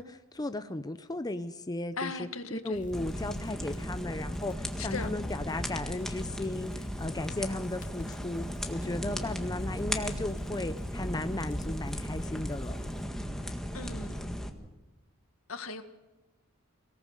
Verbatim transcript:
做得很不错的一些就是哎，对对对，任务交派给他们，然后向他是，们表达感恩之心，呃，感谢他们的付出，我觉得爸爸妈妈应该就会还蛮满足、蛮开心的了。嗯，呃，很有